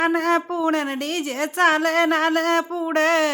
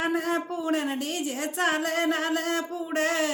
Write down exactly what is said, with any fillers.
पुढं डीजे चालनान पुढं